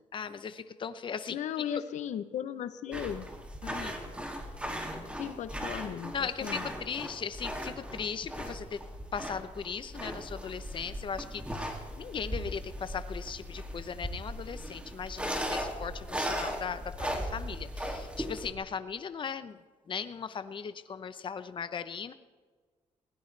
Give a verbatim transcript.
Ah, mas eu fico tão fe assim, Não, e fico assim, quando nasceu Hum. Sim, pode falar, amiga, Não, é pode que eu fico falar. triste, assim, fico triste por você ter passado por isso, né, na sua adolescência. Eu acho que ninguém deveria ter que passar por esse tipo de coisa, né, nem um adolescente. Imagina não ter suporte emocional da da própria família. Tipo assim, minha família não é nenhuma família de comercial de margarina.